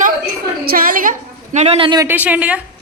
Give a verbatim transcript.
చాలుగా నడవండి, అన్ని పెట్టేసేయండిగా.